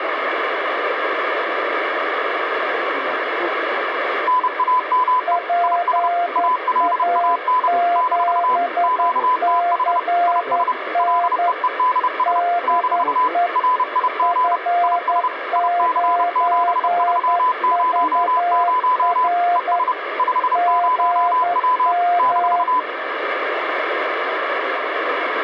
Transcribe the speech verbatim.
(no speech)